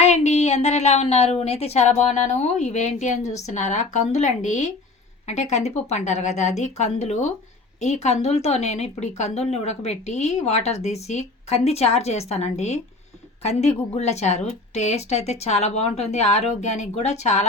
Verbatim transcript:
Hi అండి, అందరు ఎలా ఉన్నారు? నేనైతే చాలా బాగున్నాను. ఇవేంటి అని చూస్తున్నారా? కందులండి, అంటే కందిపప్పు అంటారు కదా, అది కందులు. ఈ కందులతో నేను ఇప్పుడు ఈ కందుల్ని ఉడకబెట్టి వాటర్ తీసి కంది చారు చేస్తానండి. కంది గుగ్గుళ్ళ చారు టేస్ట్ అయితే చాలా బాగుంటుంది, ఆరోగ్యానికి కూడా చాలా